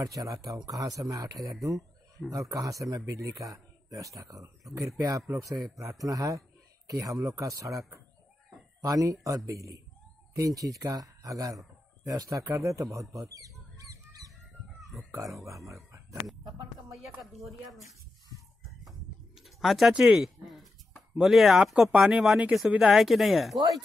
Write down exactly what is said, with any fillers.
चलाता हूँ, कहाँ से मैं आठ हजार दूँ और कहाँ से मैं बिजली का व्यवस्था करूँ। तो कृपया आप लोग से प्रार्थना है कि हम लोग का सड़क, पानी और बिजली तीन चीज़ का अगर व्यवस्था कर दे तो बहुत बहुत उपकार होगा हमारे पास। अपन का मैया का दुहरिया में। हाँ चाची बोलिए, आपको पानी वानी की सुविधा है कि नहीं है? कोई